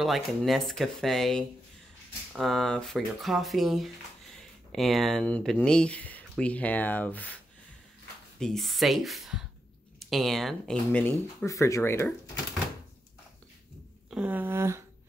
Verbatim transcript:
like a Nescafe uh, for your coffee. And beneath we have the safe and a mini refrigerator. Uh,